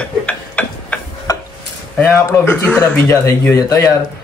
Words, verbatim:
અહીંયા આપણો વિચિત્ર પીઝા થઈ ગયો છે તૈયાર.